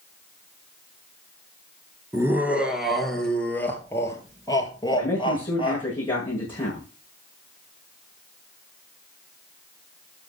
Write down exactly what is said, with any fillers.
I met him soon after he got into town.